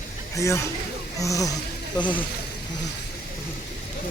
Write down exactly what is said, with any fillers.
അയ്യോ